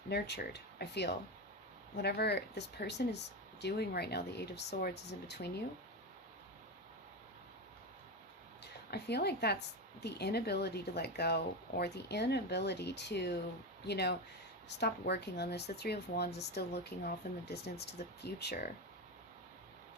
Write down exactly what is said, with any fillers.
nurtured, I feel. Whatever this person is doing right now, the Eight of Swords is in between you. I feel like that's the inability to let go, or the inability to, you know, stop working on this. The Three of Wands is still looking off in the distance to the future.